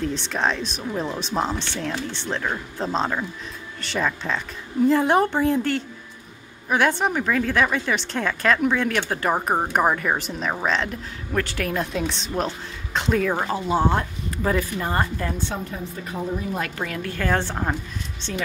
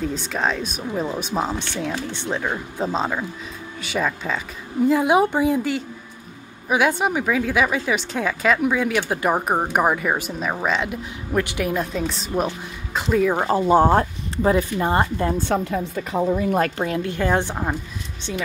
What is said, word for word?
These guys, Willow's mom, Sammy's litter, the modern Shack Pack. Hello, Brandy. Or that's not me, Brandy. That right there's Cat. Cat and Brandy have the darker guard hairs in their red, which Dana thinks will clear a lot. But if not, then sometimes the coloring like Brandy has on, seen